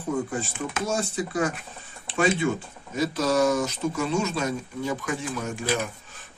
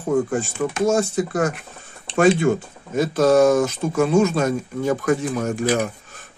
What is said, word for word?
Плохое качество пластика. Пойдет. Эта штука нужна, необходимая для